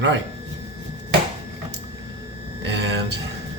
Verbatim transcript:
All right. And